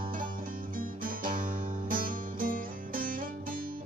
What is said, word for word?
(no speech)